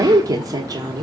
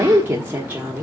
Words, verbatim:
Thank you, said Johnny.